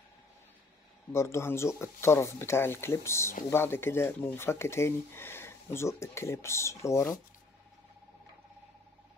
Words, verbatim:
برضو هنزق الطرف بتاع الكليبس، وبعد كده بمفك تاني نزق الكليبس لورا.